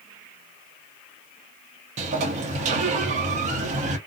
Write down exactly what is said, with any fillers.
(no speech)